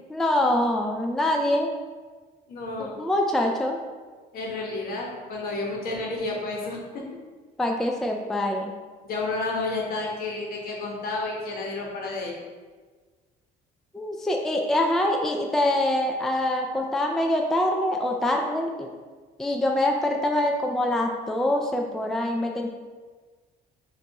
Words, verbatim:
No, nadie. No, Muchacho, en realidad, cuando había mucha energía, pues eso. para que sepáis. Ya uno las dos ya está que, de que contaba y que nadie lo para de ahí. Sí, y, ajá, y te acostabas medio tarde o tarde, y, y yo me despertaba como a las doce por ahí, me ten-